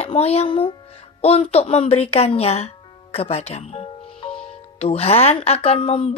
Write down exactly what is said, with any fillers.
moyangmu untuk memberikannya kepadamu. Tuhan akan membuat